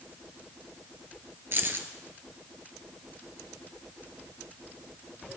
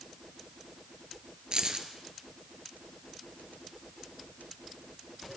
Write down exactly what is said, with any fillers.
(no speech)